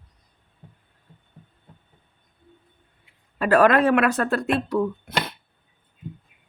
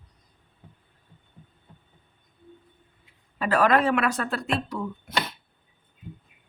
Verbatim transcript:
Ada orang yang merasa tertipu.